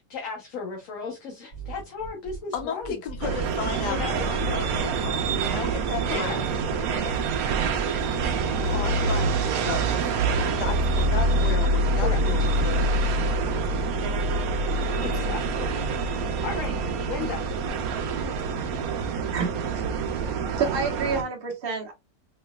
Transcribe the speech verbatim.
to ask for referrals, because that's how our business A monkey runs. Can put it in my All right, Linda. So I agree one hundred percent.